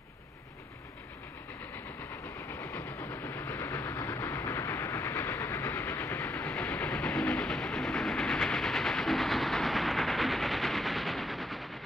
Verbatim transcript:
(no speech)